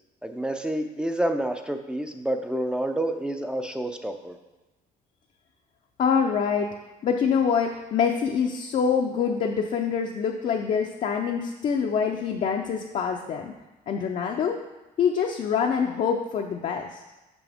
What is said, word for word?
Like Messi is a masterpiece, but Ronaldo is a showstopper. All right, but you know what? Messi is so good that defenders look like they're standing still while he dances past them. And Ronaldo? He just run and hope for the best.